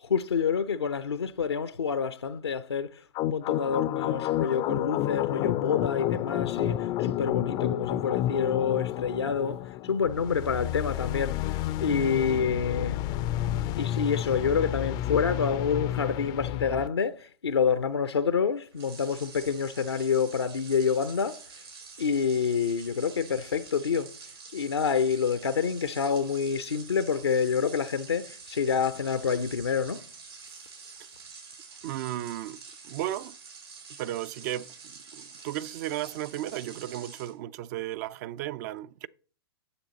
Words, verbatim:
Justo, yo creo que con las luces podríamos jugar bastante, hacer un montón de adornos, rollo con luces, rollo boda y demás, y súper bonito, como si fuera el cielo estrellado. Es un buen nombre para el tema también. Y, y sí, eso, yo creo que también fuera con un jardín bastante grande y lo adornamos nosotros, montamos un pequeño escenario para D J o banda y yo creo que perfecto, tío. Y nada, y lo del catering que sea algo muy simple porque yo creo que la gente se irá a cenar por allí primero, ¿no? Mm, bueno, pero sí que... ¿Tú crees que se irán a cenar primero? Yo creo que muchos muchos de la gente, en plan... Yo,